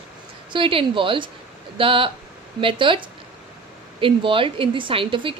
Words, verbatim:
So it involves the methods involved in the scientific